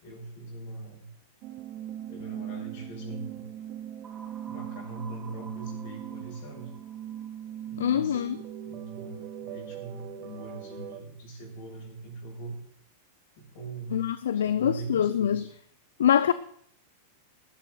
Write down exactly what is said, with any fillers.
Eu fiz uma... Eu e meu namorado, a gente fez um macarrão com brócolis e bacon ali, sabe? Nossa, Uhum. muito bom. Aí tinha um molhozinho de, de cebola junto que a gente jogou. Ficou um Nossa, é bem sabor bem gostoso mesmo. gostoso. Macarrão